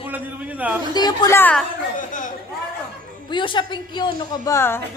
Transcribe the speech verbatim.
Pula din naman yun ah. Hindi yung pula. Fuchsia pink yun, ano ka ba?